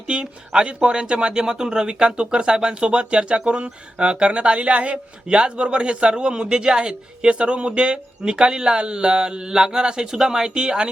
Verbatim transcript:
ती अजित पवार यांच्या माध्यमातून रविकांत तुपकर साहेबांसोबत चर्चा करून करण्यात आलेली आहे। याचबरोबर हे सर्व मुद्दे जे आहेत हे सर्व मुद्दे निकाली ला, ला, लागणार असे सुद्धा माहिती आणि